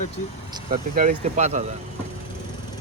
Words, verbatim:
सत्तेचाळीस ते पाच हजार